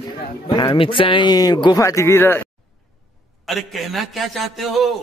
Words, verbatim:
हामी चाहिँ गुफातिर। अरे कहना क्या चाहते हो?